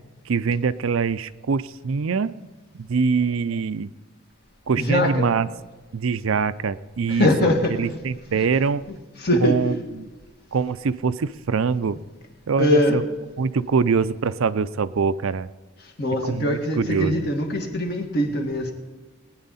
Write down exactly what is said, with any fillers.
que vende aquelas coxinha de coxinha de Jaca. massa de jaca, isso, que eles temperam Sim. com como se fosse frango. Olha, eu sou É. muito curioso para saber o sabor, cara. Fico Nossa, pior que muito você você curioso. acredita, eu nunca experimentei também